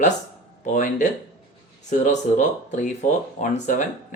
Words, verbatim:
plus point zero zero three four one seven